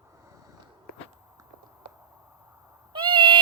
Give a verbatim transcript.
(no speech)